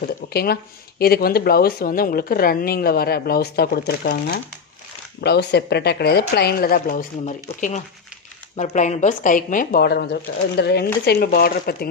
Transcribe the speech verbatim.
ஓகேங்களா. இதுக்கு வந்து ப்ளவுஸ் வந்து உங்களுக்கு ரன்னிங்கில் வர ப்ளவுஸ் தான் கொடுத்துருக்காங்க. ப்ளவுஸ் செப்பரேட்டாக கிடையாது, ப்ளைனில் தான் ப்ளவுஸ் இந்த மாதிரி. ஓகேங்களா. இந்த மாதிரி ப்ளைன் ப்ளவுஸ், கைக்குமே பார்டர் வந்து இந்த ரெண்டு சைடுமே பார்டர் பார்த்திங்கன்னா